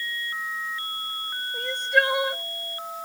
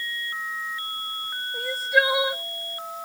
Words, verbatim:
Please don't.